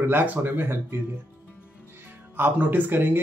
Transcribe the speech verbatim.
Relax होने में help कीजिए। आप नोटिस करेंगे